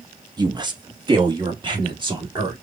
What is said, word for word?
You must fulfill your penance on earth.